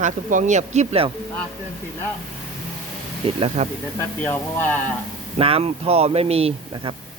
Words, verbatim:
หาสมปองเงียบกิ๊บแล้วเครื่องติดแล้วติดแล้วครับติดได้แป๊บเดียวเพราะว่าน้ำท่อไม่มีนะครับ